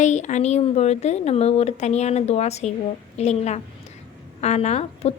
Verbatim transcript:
அணியும் பொழுது நம்ம ஒரு தனியான துவா செய்வோம் இல்லைங்களா? ஆனால் புத்